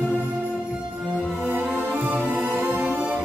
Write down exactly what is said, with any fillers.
(no speech)